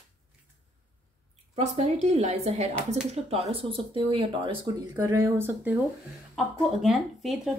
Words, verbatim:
Prosperity lies ahead. आप में से कुछ लोग टॉरस हो सकते हो या टॉरस को डील कर रहे हो सकते हो। आपको अगेन फेथ रख